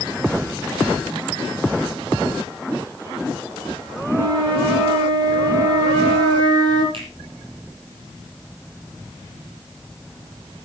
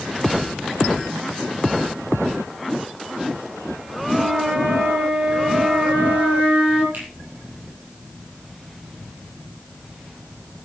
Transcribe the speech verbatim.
(no speech)